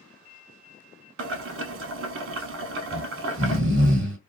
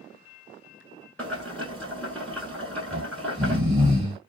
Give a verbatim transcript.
(no speech)